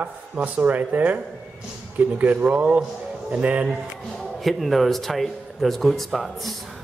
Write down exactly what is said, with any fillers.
muscle right there, getting a good roll, and then hitting those tight, those glute spots.